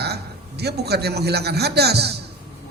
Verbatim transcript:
dia bukannya menghilangkan hadas,